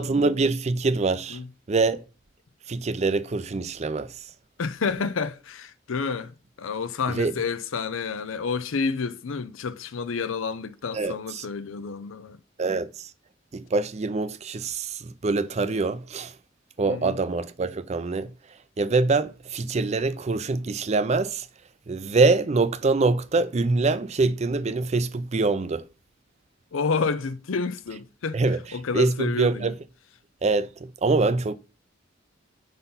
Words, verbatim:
Altında bir fikir var ve fikirlere kurşun işlemez. Değil mi? Ya o sahnesi Ve efsane yani. O şeyi diyorsun değil mi? Çatışmada yaralandıktan sonra evet, söylüyordu onu değil mi? evet. İlk başta yirmi otuz kişi s- böyle tarıyor. Hı O hı. adam artık başbakan mı ne? Ya ve ben fikirlere kurşun işlemez ve nokta nokta ünlem şeklinde benim Facebook biyomdu. Oo, ciddi misin? Evet. O kadar Facebook seviyordun biyom. yani. Evet. Ama ben çok